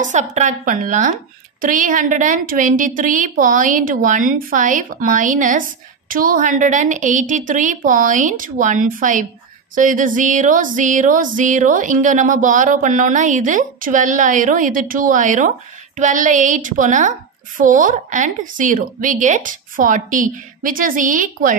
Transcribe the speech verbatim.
Subtract பண்ணலாம். three hundred twenty-three point one five minus two hundred eighty-three point one five. So இது zero zero zero. இங்க நம்ம borrow பண்ணோம்னா இது twelve ஆயிரும், இது two ஆயிரும். twelve eight போனா four and zero. We get forty, which is equal